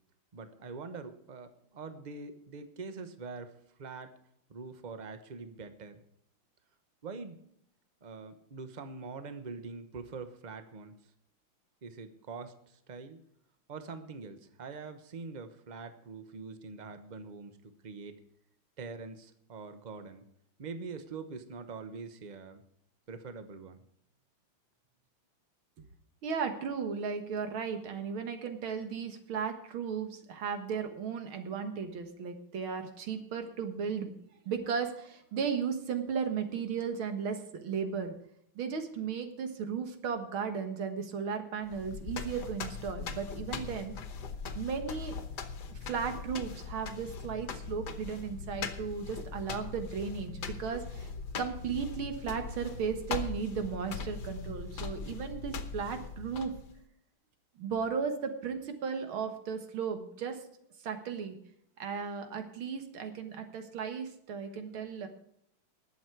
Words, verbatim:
But I wonder, uh, are they the cases where flat roof are actually better? Why uh, do some modern building prefer flat ones? Is it cost style or something else? I have seen the flat roof used in the urban homes to create terrace or garden. Maybe a slope is not always a preferable one. Yeah, true. Like you're right. And even I can tell these flat roofs have their own advantages. Like they are cheaper to build because they use simpler materials and less labor. They just make this rooftop gardens and the solar panels easier to install. But even then, many flat roofs have this slight slope hidden inside to just allow the drainage because completely flat surface still need the moisture control. So even this flat roof borrows the principle of the slope just subtly. Uh, at least I can at a slice I can tell